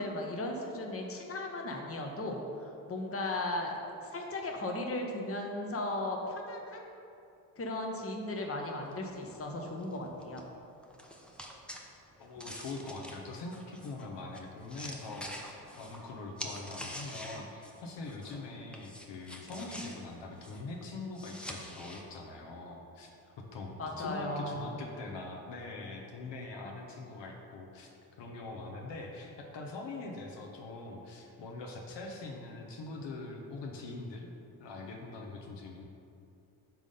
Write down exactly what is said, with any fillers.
막 이런 수준의 친함은 아니어도 뭔가 살짝의 거리를 두면서 편안한 그런 지인들을 많이 만들 수 있어서 좋은 것 같아요. 뭐 좋을 것 같아요. 또 생각해보면 만약에 동네에서 와마크로를 구한다고 하면 사실 요즘에 그 성인이 되고 난 다음에 동네 친구가 있기가 어렵잖아요. 보통 초등학교, 중학교 때나 네 동네에 아는 친구가 있고 그런 경우가 많은데 약간 성인이 돼서 좀 뭔가 같이 할 수 있는 친구들 혹은 지인들 알게 된다는 게 좀 재밌는